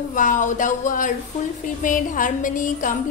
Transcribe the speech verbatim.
Wow, the word fulfillment, harmony, complete.